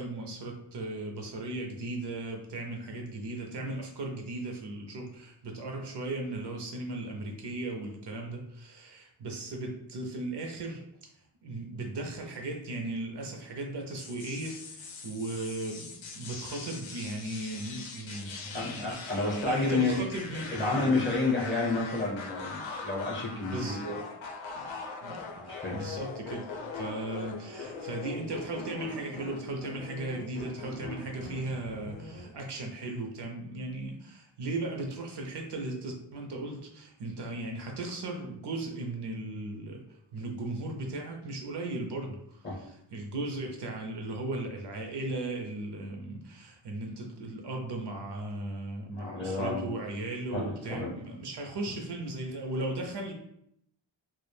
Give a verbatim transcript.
مؤثرات بصرية جديدة، بتعمل حاجات جديدة، بتعمل أفكار جديدة في الشغل، بتقرب شوية من اللي هو السينما الأمريكية والكلام ده. بس بت في الآخر بتدخل حاجات، يعني للأسف حاجات بقى تسويقية، وبتخاطب يعني انا أنا بستعجب ان بتخاطب العمل مش هينجح، يعني مثلا لو لو قالش بس الكبير مش فاهم. بالظبط كده. ف... فدي انت بتحاول تعمل حاجه حلوه، بتحاول تعمل حاجه جديده، بتحاول تعمل حاجه فيها اكشن حلو، بتعمل يعني ليه بقى بتروح في الحته اللي انت زي ما انت قلت، انت يعني هتخسر جزء من ال... من الجمهور بتاعك مش قليل برضو. صح. الجزء بتاع اللي هو العائله ال... ان انت الاب مع مع اسرته وعياله وبتاع، مش هيخش فيلم زي ده، ولو دخل